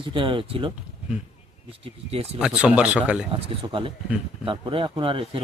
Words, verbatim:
কিছুটা ছিল, বৃষ্টি ফিষ্টি এসেছিল আজ সোমবার সকালে, আজকে সকালে, তারপরে এখন আর